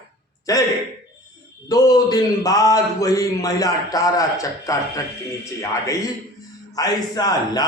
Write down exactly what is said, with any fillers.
चले गए। दो दिन बाद वही महिला टारा चक्का ट्रक के नीचे आ गई। ऐसा